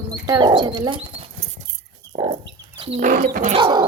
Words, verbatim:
முட்டை வச்சதில் நீல் போட்டு